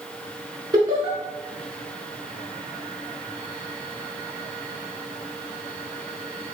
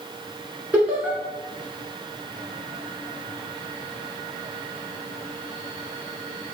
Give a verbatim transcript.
(no speech)